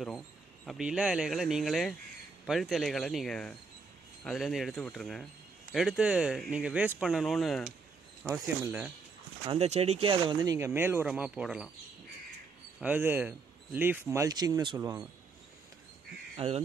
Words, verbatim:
வரும். அப்படி இல்லாத இலைகளை நீங்களே பழுத்த இலைகளை நீங்கள் அதுலேருந்து எடுத்து விட்டுருங்க. எடுத்து நீங்கள் வேஸ்ட் பண்ணணும்னு அவசியம் இல்லை. அந்த செடிக்கே அதை வந்து நீங்கள் மேல் உரமாக போடலாம். அதாவது லீஃப் மல்ச்சிங்னு சொல்லுவாங்க. அது வந்து